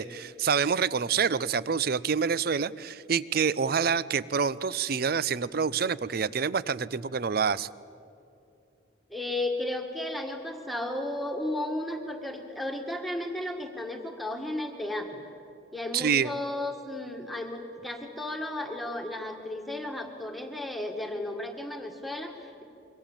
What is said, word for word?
sabemos reconocer lo que se ha producido aquí en Venezuela y que ojalá que pronto sigan haciendo producciones porque ya tienen bastante tiempo que no lo hacen. Eh, creo que el año pasado hubo unas, porque ahorita, ahorita realmente lo que están enfocados es en el teatro. Y hay Sí, muchos, mm, hay mu- casi todos los, los- las actrices y los actores de, de renombre aquí en Venezuela